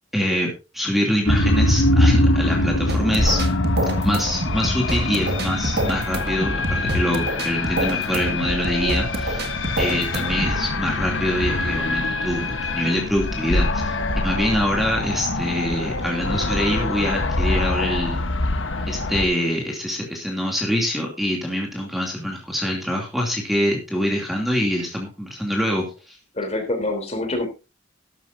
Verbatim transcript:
eh, subir imágenes a, a la plataforma es más, más útil y es más, más rápido, aparte que lo, que lo entiende mejor el modelo de I A, eh, también es más rápido y es que aumenta tu, tu nivel de productividad. Y más bien ahora, este, hablando sobre ello, voy a adquirir ahora el, este, este, este nuevo servicio y también me tengo que avanzar con las cosas del trabajo, así que te voy dejando y estamos conversando luego. Perfecto, nos gustó mucho